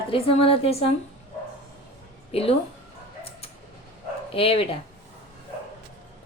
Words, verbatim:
रात्रीचं मला ते सांग पिलू. ए बेटा